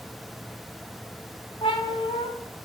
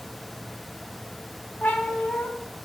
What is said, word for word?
(no speech)